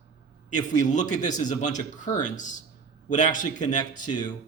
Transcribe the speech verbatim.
if we look at this as a bunch of currents, would actually connect to